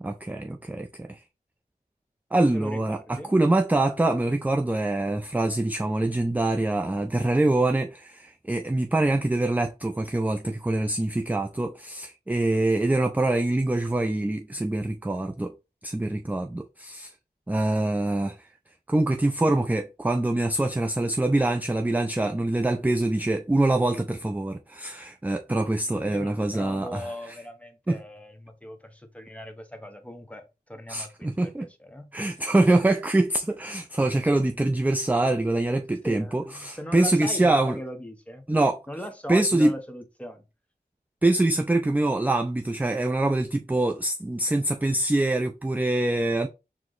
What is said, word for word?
Ok, ok, ok. Te lo Allora, ricordi? Hakuna Matata, me lo ricordo, è frase, diciamo, leggendaria eh, del Re Leone e mi pare anche di aver letto qualche volta che qual era il significato e- ed era una parola in lingua swahili, se ben ricordo, se ben ricordo. Eh, Comunque ti informo che quando mia suocera sale sulla bilancia, la bilancia non le dà il peso e dice uno alla volta per favore. Eh, però questo è una cosa... Trovo veramente il motivo per sottolineare questa cosa. Comunque, torniamo al quiz per piacere. Torniamo al quiz. Stavo cercando di tergiversare, di guadagnare pe- Sì, tempo. eh, se non la Penso che sai, sia basta un... che lo dici. eh. No, Non la so, penso ti do la di... soluzione. penso di sapere più o meno l'ambito, cioè è una roba del tipo s- senza pensieri oppure